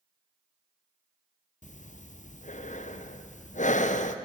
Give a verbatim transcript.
(no speech)